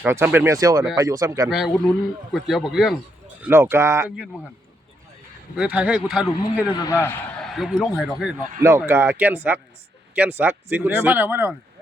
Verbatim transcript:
เขาทำเป็นแม่เซี่ยวกันประโยชน์ซ้ำกันแม่อุดหนุนก๋วยเตี๋ยวบักเลี้ยงแล้วก็เงี้ยมึงหันไปไทยให้กูทายหลุมมึงให้ได้เลยว่าเดี๋ยวกูลงให้ดอกให้ดอกแล้วก็แก้นซักแก้นซักสิคุณซื้อมาแล้วมาแล้ว